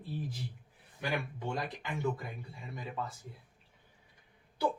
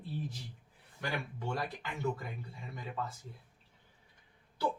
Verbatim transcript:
Easy, मैंने बोला कि एंडोक्राइन ग्लैंड मेरे पास ही है। तो